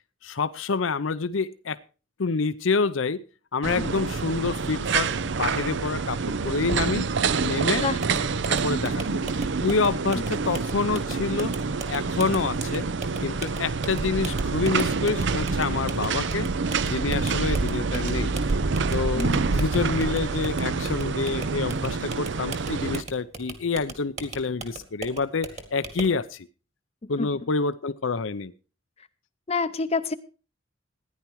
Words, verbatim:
সবসময় আমরা যদি একটু নিচেও যাই, আমরা একদম সুন্দর ফিটফাট বাহিরে পরা কাপড় পরেই নামি। নেমে বাহ! তারপরে দেখা করি। ওই অভ্যাসটা তখনও ছিল, এখনো আছে। কিন্তু একটা জিনিস খুবই মিস করি সেটা হচ্ছে আমার বাবাকে, যিনি আসলে এই দুনিয়াতে আর নেই। তো দুজন মিলে যে একসঙ্গে এই অভ্যাসটা করতাম, এই জিনিসটা আরকি এই একজনকেই খালি আমি মিস করি। এ বাদে একই আছি। কোনো পরিবর্তন করা হয়নি। না ঠিক আছে।